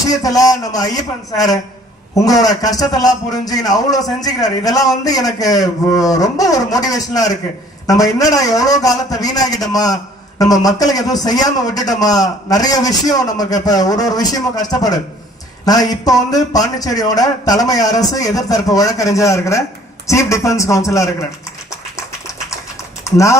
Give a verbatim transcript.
விஷயத்துல நம்ம ஐயப்பன் சார் உங்களோட கஷ்டத்தெல்லாம் புரிஞ்சுக்கின்னு அவ்வளவு செஞ்சுக்கிறாரு. இதெல்லாம் வந்து எனக்கு ரொம்ப ஒரு மோட்டிவேஷனா இருக்கு. நம்ம என்னடா எவ்வளவு காலத்தை வீணாக்கிட்டோமா, நம்ம மக்களுக்கு எதுவும் செய்யாம விட்டுட்டோமா, நிறைய விஷயம் நமக்கு இப்ப ஒரு ஒரு விஷயமும் கஷ்டப்படுது. நான் இப்ப வந்து பாண்டிச்சேரியோட தலைமை அரசு எதிர்த்தரப்பு வழக்கறிஞரா இருக்கிறேன், சீஃப் டிஃபென்ஸ் கவுன்சிலா இருக்கிறேன். நான்